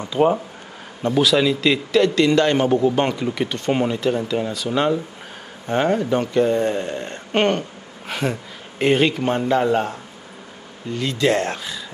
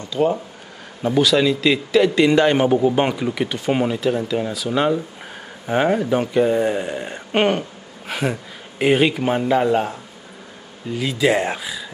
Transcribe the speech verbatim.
trois na bosanité tête ndai maboko banque le que Fonds monétaire international hein donc euh, Eric Mandala leader